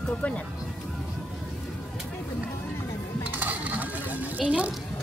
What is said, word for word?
coconut. Enough.